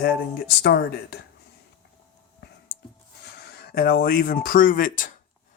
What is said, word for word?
ahead and get started. And I will even prove it